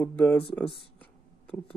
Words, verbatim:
das